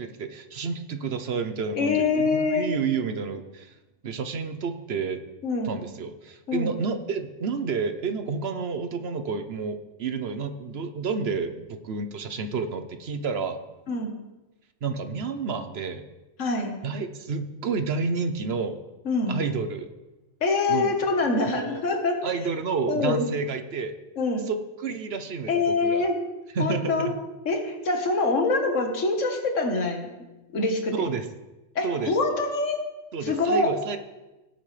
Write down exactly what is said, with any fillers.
て、写真撮ってくださいみたいな感じで、うん、いいよいいよみたいな。で、写真撮ってうん、たんですよ。え、な、うん。な、え、なんで、え、なんか他の男の子もいるのにな、ど、なんで僕と写真撮るのって聞いたら、うん。なんかミャンマーではい。大、すっごい大人気のうん。アイドルえの、えー、そうなんだ。アイドルのうん、男性がいて、うん。そっくりらしいんでえすよ、僕が。えー、本当。え、じゃあその女の子緊張してたんじゃないの？嬉しくて。そうです。え、本そうです。当に？そうです。最後、すごい。最